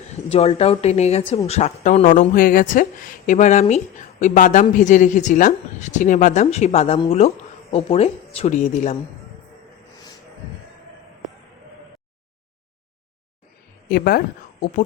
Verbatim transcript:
জলটাও টেনে গেছে এবং শাকটাও নরম হয়ে গেছে। এবার আমি ওই বাদাম ভেজে রেখেছিলাম, চিনে বাদাম, সেই বাদামগুলো ওপরে ছড়িয়ে দিলাম। এবার ওপর